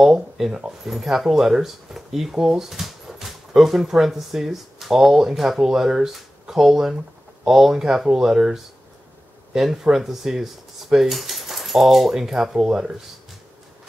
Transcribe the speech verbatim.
all in, in capital letters, equals, open parentheses, all in capital letters, colon, all in capital letters, end parentheses, space, all in capital letters.